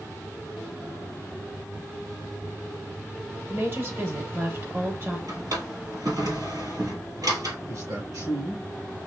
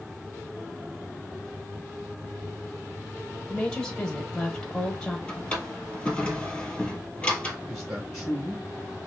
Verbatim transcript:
The Major's visit left old John... Is that true?